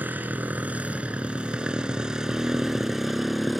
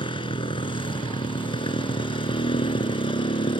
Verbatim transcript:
(no speech)